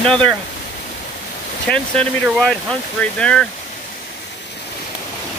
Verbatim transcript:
Another ten centimeter wide hunk right there.